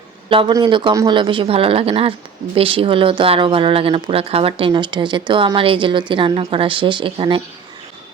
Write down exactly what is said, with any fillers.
লবণ কিন্তু কম হলেও বেশি ভালো লাগে না, আর বেশি হলেও তো আরও ভালো লাগে না, পুরো খাবারটাই নষ্ট হয়ে যায়। তো আমার এই যে লতি রান্না করা শেষ। এখানে